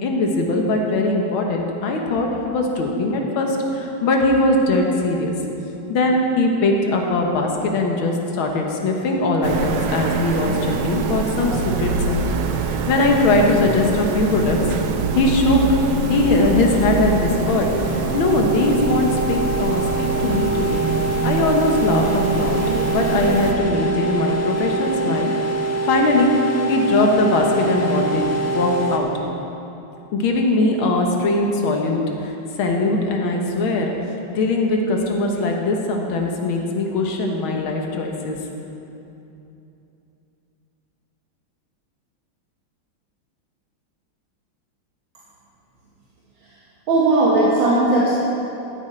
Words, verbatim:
invisible but very important. I thought he was joking at first, but he was dead serious. Then he picked up a basket and just started sniffing all items as he was checking for some secret scent. When I tried to suggest a few products, he shook he, uh, his head and whispered, "No, these won't speak, uh, speak to me today." I almost laughed out loud, but I had to maintain my professional smile. Finally, he dropped the basket and walked in, walked out, giving me a strange salute, salute, and I swear, dealing with customers like this sometimes makes me question my life choices. Oh wow, that sounds